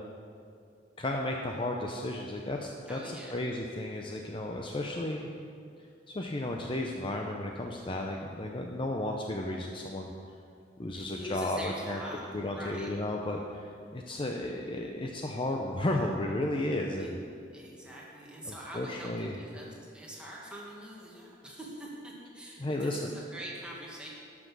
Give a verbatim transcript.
kind of make the hard decisions. Like that's Oh, that's the yeah. crazy thing is like, you know, especially especially, you know, in today's environment when it comes to that, like like no no one wants to be the reason someone loses a Loses job their or can't put food job, on table, right. you know, but it's a it's a hard world, it really is, E and exactly, and so I would help you unfortunately because it's it's hard finding another job. Hey, But this was a listen great conversation.